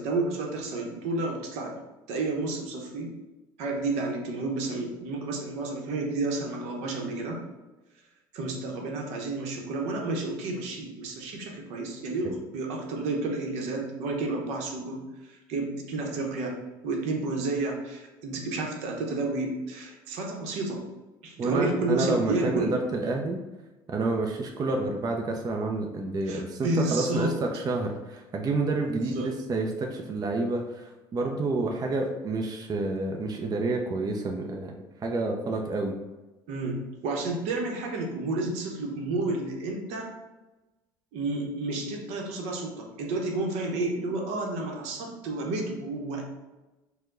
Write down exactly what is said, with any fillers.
تداول بصوره تخسر طوله وتطلع تقريبا موسم صفري، حاجه جديده على الجمهور، بس ممكن مثلا معظم الفرق الجديده مثلا ما جربهاش قبل كده فمستغربينها فعايزين يمشوا كولر. وانا ماشي اوكي مشيه، بس مشيه بشكل كويس يعني اكتر مدرب يجيب لك انجازات. الراجل جايب اربعه سوبر، جايب اتنين افريقيا واثنين برونزيه، انت مش عارف تأتت دوري فتره بسيطه. وانا انا لو مكان اداره الاهلي انا ما بمشيش كولر غير بعد كاس العالم للانديه. بس انت خلاص ناقصك شهر، هتجيب مدرب جديد لسه يستكشف اللعيبه، برضو حاجه مش مش اداريه كويسه، حاجه غلط قوي. امم وعشان تعمل حاجه للجمهور لازم تثبت للجمهور ان انت م- مش دي الطريقه توصل بيها سلطه. انت دلوقتي الجمهور فاهم ايه اللي هو اه أنا لما اتعصبت ورميت جوه